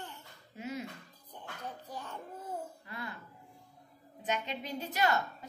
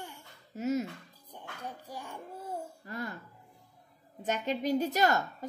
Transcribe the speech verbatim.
हम्म jacket पिंधिच